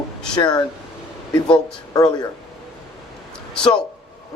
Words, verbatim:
Sharon evoked earlier. So